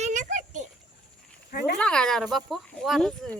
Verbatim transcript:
बापू वारच